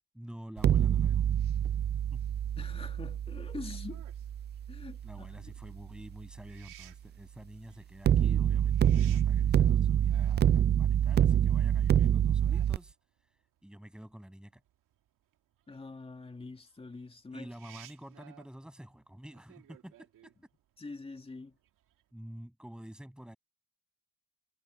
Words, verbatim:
No, la abuela no la dejó. La abuela sí fue muy, muy sabia. Dijo, no, este, esta niña se queda aquí. Obviamente están iniciando su vida marital, así que vayan a vivir los dos solitos y yo me quedo con la niña acá. Ah, listo, listo. Y la mamá ni corta ni perezosa se fue conmigo. Sí, sí, sí. Como dicen por ahí.